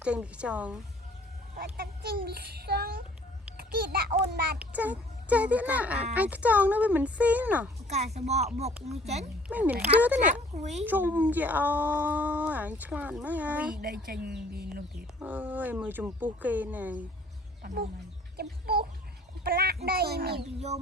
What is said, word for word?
chênh bị chong tắc chênh bị chong tí đã ôn bạt chơi chơi thế nào ai chong nó với mình xí nè cả sờ bọ bột nuôi chén mình mình đưa thế này chung vậy anh chọn mới ha đây chênh bị nổi tiếng ơi mười chùm pu kê này chùm pu pla đây mình